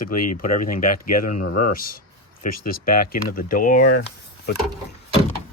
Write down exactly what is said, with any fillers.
Basically, you put everything back together in reverse. Fish this back into the door. Put